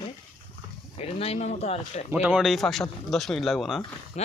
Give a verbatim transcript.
এটা নাই মামা তো আরেকটা মোটামুটি পাঁচ সাত দশ মিনিট লাগবে না